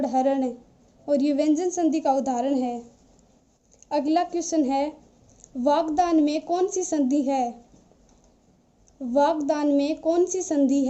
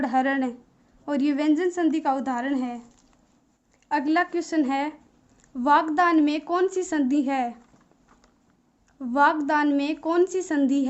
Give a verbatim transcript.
हरण और ये व्यंजन संधि का उदाहरण है। अगला क्वेश्चन है, वागदान में कौन सी संधि है? वागदान में कौन सी संधि